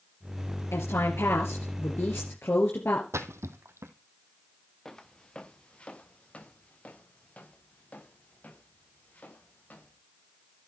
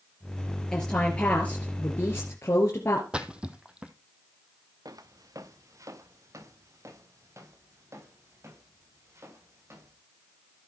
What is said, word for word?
As time passed, the beast closed about.